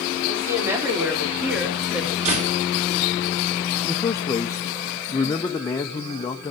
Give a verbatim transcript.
You see them everywhere, but here... In the first place, you remember the man whom you knocked